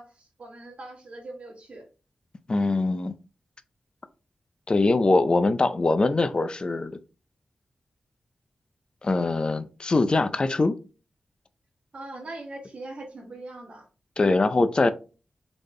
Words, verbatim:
我们当时的就没有去。嗯，对，因为我我们当我们那会儿是呃自驾开车，啊，那应该体验还挺不一样的。对，然后在